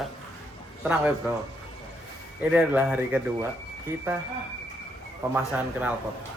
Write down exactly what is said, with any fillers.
Tenang ya bro. Ini adalah hari kedua kita pemasangan knalpot.